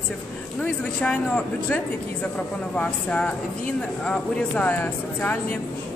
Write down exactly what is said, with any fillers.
Ну і, звичайно, бюджет, який запропонувався, він урізає соціальні